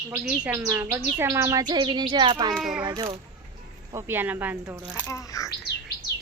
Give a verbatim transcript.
બગીચામાં બગીચામાં આમાં જઈને જો આ પાન તોડવા જો પોપિયાના પાન તોડવા